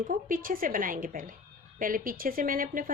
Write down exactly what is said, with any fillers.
को पीछे से बनाएंगे। पहले पहले पीछे से मैंने अपने